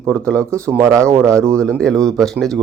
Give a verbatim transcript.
பொறுத்தளவுக்கு சுமாராக ஒரு அறுபதுலேருந்து எழுபது பர்சன்டேஜ்